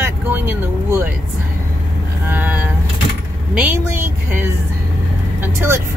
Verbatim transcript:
Not going in the woods. Uh, mainly because until it